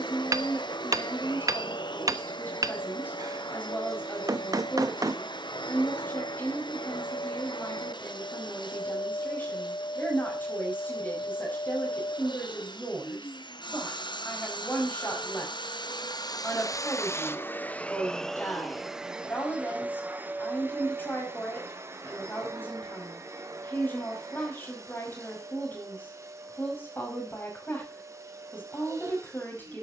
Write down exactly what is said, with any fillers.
He usually communicates through cousins as well as others more fluently, and will check any propensity of might offend for noisy demonstration. They're not toys suited to such delicate fingers as yours. But I have one shot left. An apology or die. At all events, I intend to try for it, and without losing time. Occasional flash of brighter effulgence, close followed by a crack, was all that occurred to give